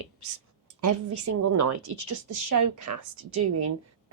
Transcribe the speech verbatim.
every single night. It's just the show cast doing